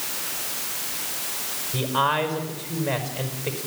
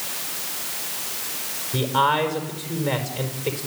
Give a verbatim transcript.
The eyes of the two met and fixed